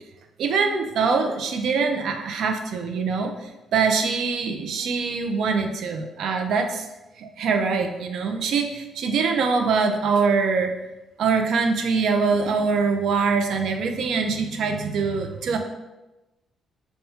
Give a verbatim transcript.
even though she didn't uh, have to, you know, but she she wanted to. Uh, that's heroic, you know. She she didn't know about our our country, about our wars and everything, and she tried to do to